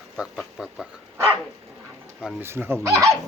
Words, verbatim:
Bak bak bak bak. Annesini havlıyor.